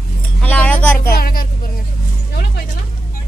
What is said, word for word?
நல்லா அழகா இருக்கு.